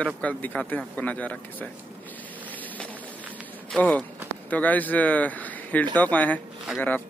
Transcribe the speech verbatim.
तरफ का दिखाते हैं आपको नज़ारा कैसा है। ओह तो गाइस हिल टॉप आए हैं, अगर आप